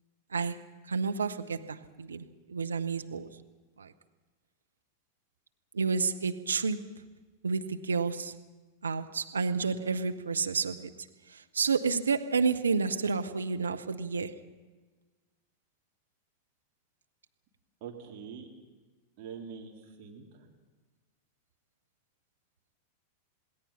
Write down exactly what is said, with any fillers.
I can never forget that feeling. It was amazeballs. Like it was a trip with the girls out. I enjoyed every process of it. So is there anything that stood out for you now for the year? Okay, let me think.